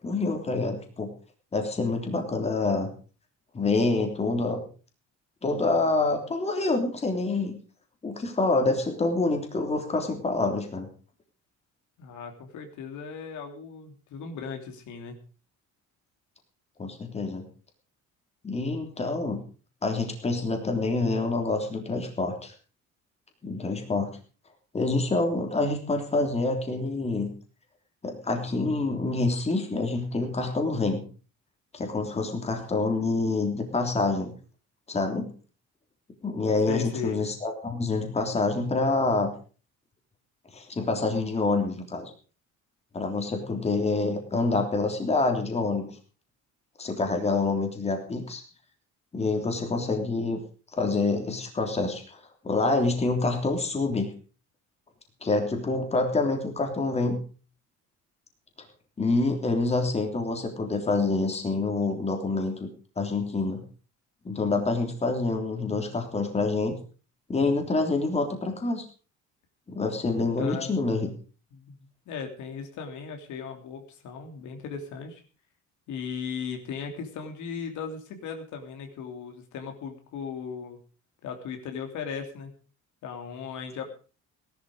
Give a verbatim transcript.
no Rio, tá ligado? Tipo, deve ser muito bacana ver toda, toda, todo o Rio, não sei nem o que falar, deve ser tão bonito que eu vou ficar sem palavras, cara. Ah, com certeza é algo deslumbrante, assim, né? Com certeza. E então, a gente precisa também ver o negócio do transporte. Do transporte. Existe algum, a gente pode fazer aquele. Aqui em em Recife, a gente tem o cartão Vem, que é como se fosse um cartão de, de passagem, sabe? E aí a Sei, gente usa sei. esse cartãozinho de passagem para. De passagem de ônibus, no caso. Para você poder andar pela cidade de ônibus. Você carrega ela normalmente via Pix. E aí você consegue fazer esses processos. Lá eles têm o cartão Sub, que é tipo praticamente o cartão Vem. E eles aceitam você poder fazer sem o documento argentino. Então dá pra gente fazer uns dois cartões pra gente e ainda trazer de volta pra casa. Vai ser bem Ah, bonitinho, né, gente? é, tem isso também, eu achei uma boa opção, bem interessante. E tem a questão de, das bicicletas também, né? Que o sistema público gratuito ali oferece, né? Então, a gente já